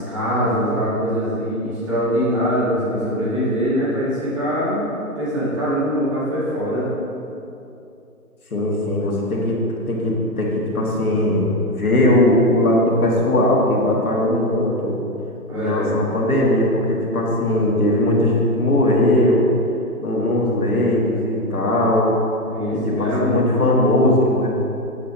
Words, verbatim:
casas, alguma coisa assim extraordinária pra conseguir sobreviver, né? Pra eles ficar pensando, caramba, meu pai foi foda. Sim, sim, você tem que, tem que, tem que, tipo assim, ver o, o lado do pessoal que batalhou muito em relação à É, pandemia, porque, tipo assim, teve muita gente que morreu no- nos leitos e tal, e, tipo esse assim, muito é. famoso que morreu.